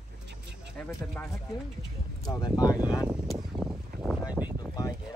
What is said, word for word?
Em phải trình bày hết chứ. Đâu trình bày rồi anh. Ai biết trình bày vậy đó.